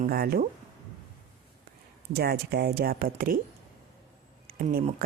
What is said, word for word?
లవంగాలు, జాజికాయ జాపత్రి అన్ని ముక్క